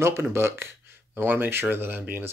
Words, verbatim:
An open book. I want to make sure that I'm being as